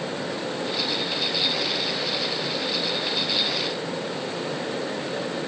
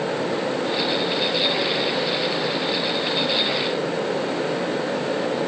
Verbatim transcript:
(no speech)